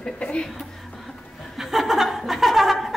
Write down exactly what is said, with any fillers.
Okay.